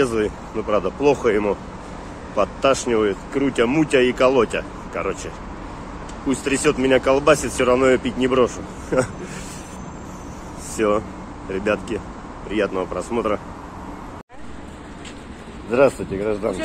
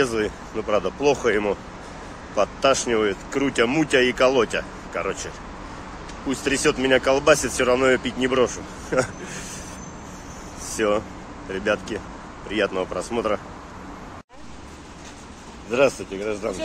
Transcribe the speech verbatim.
Ну, правда, плохо ему, подташнивает, крутя, мутя и колотя. Короче, пусть трясет меня, колбасит, все равно я пить не брошу. Все, ребятки, приятного просмотра. Здравствуйте, гражданки.